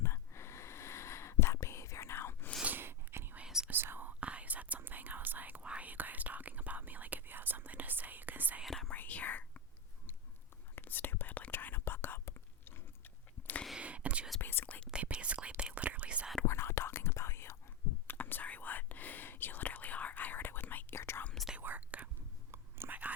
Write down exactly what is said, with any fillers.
that behavior now. Anyways, so I said something. I was like, why are you guys talking about me? Like, if you have something to say, you can say it. I'm right here. Fucking stupid, like trying to buck up. And she was basically, they basically, they literally said, we're not talking about you. I'm sorry, what? You literally are. I heard it with my eardrums. They work. My